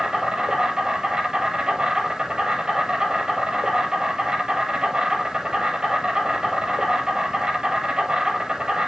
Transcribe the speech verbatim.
(no speech)